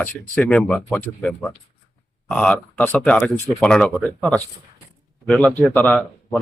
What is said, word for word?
আছে, সে member, panchayat member, আর তার সাথে আরেকজন ছিল পানানগরে, তারা ছিল। দেখলাম যে তারা